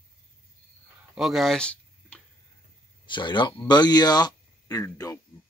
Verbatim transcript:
Well, guys, so I don't bug you out, or don't